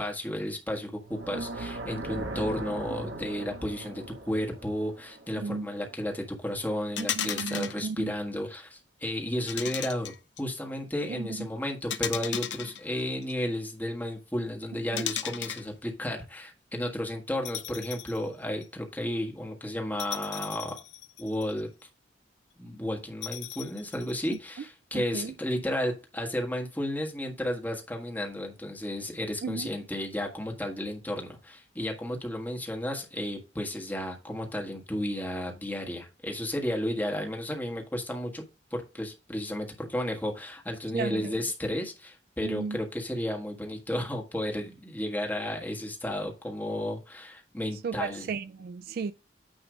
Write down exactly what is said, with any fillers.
espacio, el espacio que ocupas en tu entorno, de la posición de tu cuerpo, de la forma en la que late tu corazón, en la que estás respirando. Eh, y eso es liberador justamente en ese momento, pero hay otros eh, niveles del mindfulness donde ya los comienzas a aplicar en otros entornos. Por ejemplo, hay, creo que hay uno que se llama Walk, Walking Mindfulness, algo así, que es Ok. literal hacer mindfulness mientras vas caminando, entonces eres Ujú. consciente ya como tal del entorno. Y ya como tú lo mencionas, eh, pues es ya como tal en tu vida diaria. Eso sería lo ideal, al menos a mí me cuesta mucho, por, pues, precisamente porque manejo altos niveles de Claro. estrés, pero Ujú. creo que sería muy bonito poder llegar a ese estado como Súper mental. zen, sí.